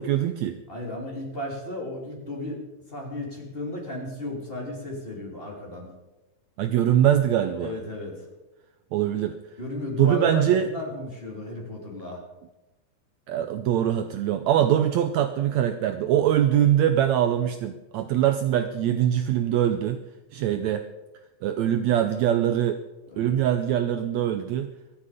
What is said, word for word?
yapıyordun ki? Hayır ama ilk başta o ilk Dobby sahneye çıktığında kendisi yoktu. Sadece ses veriyordu arkadan. Ha, görünmezdi galiba. Evet evet. Olabilir. Görünmüyordu. Dobby bence konuşuyordu Harry Potter'la. E, doğru hatırlıyorum. Ama Dobby çok tatlı bir karakterdi. O öldüğünde ben ağlamıştım. Hatırlarsın belki yedinci filmde öldü. Şeyde Ölüm Yadigarları Ölüm Yadigarlarında öldü.